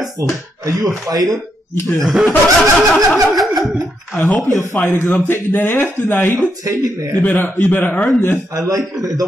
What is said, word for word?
Are you a fighter? Yeah. I hope you're a fighter because I'm taking that ass tonight. I'm taking that. You better, you better earn this. I like it.